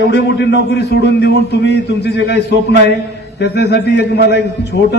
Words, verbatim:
एवढी मोठी नोकरी सोडून देऊन तुम्ही तुमचे जे काही स्वप्न आहे त्याच्यासाठी एक मला एक छोट